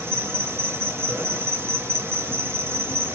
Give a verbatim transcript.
(no speech)